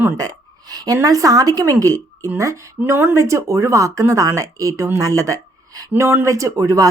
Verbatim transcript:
ഉണ്ട്. എന്നാൽ സാധിക്കുമെങ്കിൽ ഇന്ന് നോൺ വെജ് ഒഴിവാക്കുന്നതാണ് ഏറ്റവും നല്ലത്. നോൺ വെജ് ഒഴിവാക്കി